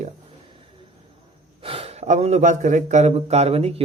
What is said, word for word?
अब हम लोग बात करें कार्बनिक